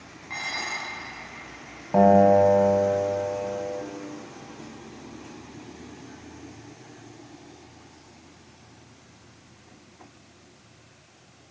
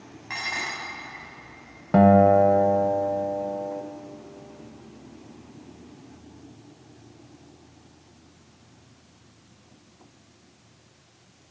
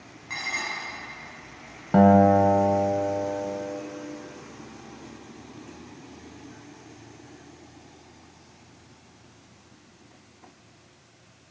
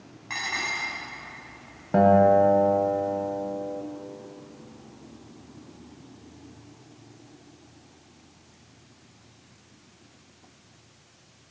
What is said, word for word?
(no speech)